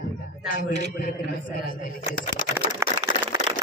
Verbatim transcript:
నా హృదయపూర్వక నమస్కారాలు తెలియజేస్తున్నాను.